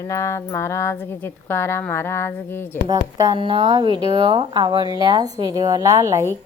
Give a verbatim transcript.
महाराज की जय, तुकाराम महाराज की जय. भक्तांनो, व्हिडिओ आवडल्यास व्हिडिओला लाईक